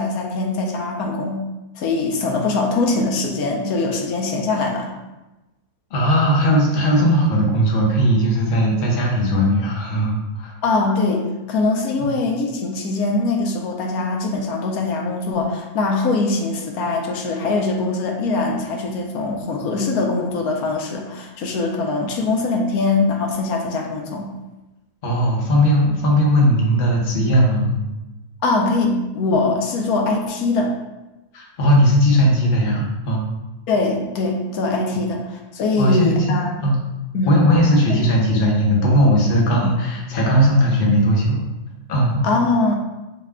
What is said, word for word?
两三天在家办公，所以省了不少通勤的时间，就有时间闲下来了。啊，还有还有这么好的工作，可以就是在在家里做那个。啊，对，可能是因为疫情期间那个时候大家基本上都在家工作，那后疫情时代就是还有一些公司依然采取这种混合式的工作的方式，就是可能去公司两天，然后剩下在家工作。哦，方便方便问您的职业吗？啊，可以，我是做 I T 的。哦，你是计算机的呀？哦，对对，做 I T 的，所哦，现以现啊，我也我也是学计算机专业的，不过我是刚才刚上大学没多久。嗯，啊。